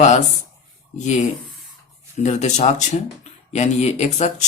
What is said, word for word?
पास ये निर्देशाक्ष हैं, यानी ये एक्स अक्ष